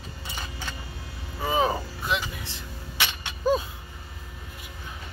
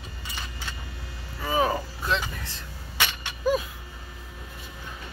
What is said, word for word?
Oh, goodness.